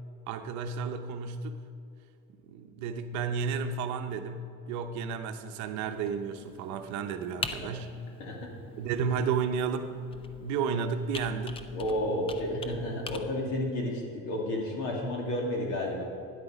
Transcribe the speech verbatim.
arkadaşlarla konuştuk. Dedik ben yenerim falan dedim. Yok yenemezsin, sen nerede yeniyorsun falan filan dedi bir arkadaş. Dedim hadi oynayalım. Bir oynadık, bir yendim. Oo, o tabii senin geliş, o gelişme aşamanı görmedi galiba.